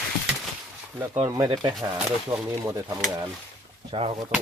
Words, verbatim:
แล้วก็ไม่ได้ไปหาโดยช่วงนี้มัวแต่ทำงานเช้าก็ต้อง